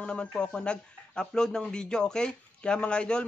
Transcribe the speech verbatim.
naman po ako nag-upload ng video, okay? Kaya mga idol,